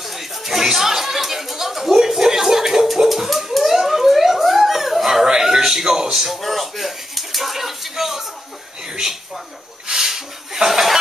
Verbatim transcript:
All right, here she goes. Here she goes.